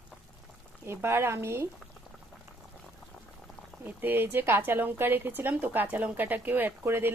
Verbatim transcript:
এবার আমি এতে যে কাঁচা লঙ্কা রেখেছিলাম তো কাঁচা লঙ্কাটাকেও অ্যাড করে দিলাম।